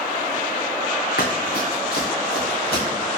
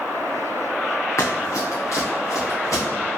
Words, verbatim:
(no speech)